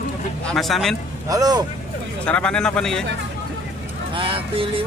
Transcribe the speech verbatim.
Mas Amin. Halo. Sarapanen apa nih? Nasi liwet.